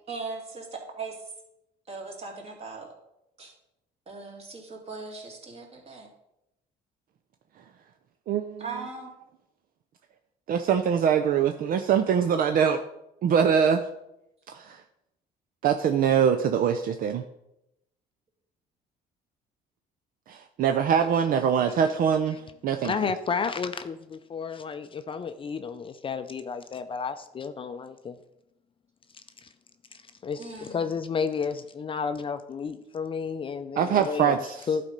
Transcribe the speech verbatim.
And Sister Ice uh, was talking about uh, seafood boil just the other day. Mm. Um, there's some things I agree with, and there's some things that I don't. But uh, that's a no to the oyster thing. Never had one, never want to touch one. No thank I you. had fried oysters before. Like, if I'm going to eat them, it's got to be like that, but I still don't like it. It's mm. because it's maybe it's not enough meat for me. And I've had fried cooked.